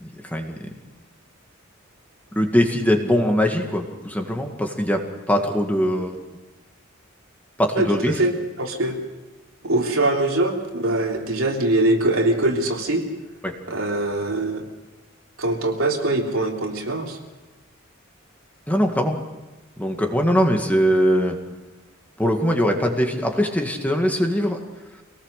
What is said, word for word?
Enfin, le défi d'être bon en magie, quoi, tout simplement, parce qu'il n'y a pas trop de, pas trop ouais, de risques. Parce que au fur et à mesure, bah, déjà, il est à l'école des sorciers. Ouais. Euh, quand le temps passe, quoi, il prend, il prend l'expérience. Non, non, clairement. Donc, ouais, non, non, mais c'est... Pour le coup, moi, il n'y aurait pas de défi. Après, je t'ai donné ce livre,